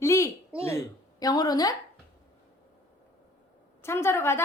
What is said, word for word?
리. 리. 영어로는 잠자러 가다.